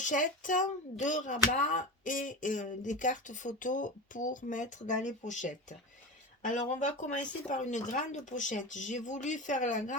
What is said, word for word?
pochettes de rabat et euh, des cartes photos pour mettre dans les pochettes. Alors on va commencer par une grande pochette. J'ai voulu faire la grande